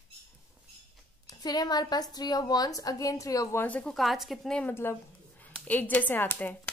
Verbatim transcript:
फिर है हमारे पास three of wands, again three of wands. देखो कांच कितने मतलब एक जैसे आते हैं,